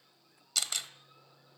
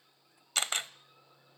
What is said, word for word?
(no speech)